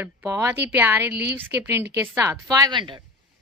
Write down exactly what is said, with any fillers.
बहुत ही प्यारे लीव्स के प्रिंट के साथ फाइव हंड्रेड।